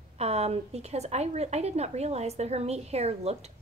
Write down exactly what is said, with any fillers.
um, because I, re I did not realize that her meat hair looked